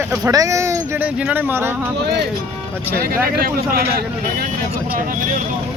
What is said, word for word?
ਫੜੇ ਗਏ ਜਿਹੜੇ ਜਿਨ੍ਹਾਂ ਨੇ ਮਾਰੇ? ਅੱਛਾ, ਪੁਲਿਸ ਵਾਲੇ ਲੈ ਗਏ।